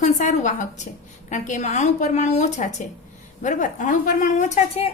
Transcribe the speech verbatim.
પણ સારું વાહક છે, કારણ કે એમાં અણુ પરમાણુ ઓછા છે, બરોબર. અણુ પરમાણુ ઓછા છે